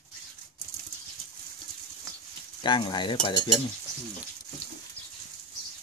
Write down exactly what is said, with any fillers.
ก้างหลายได้ปลาตะเพียน